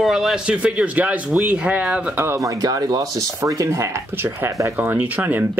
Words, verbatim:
For our last two figures, guys, we have... Oh, my God, he lost his freaking hat. Put your hat back on. You're trying to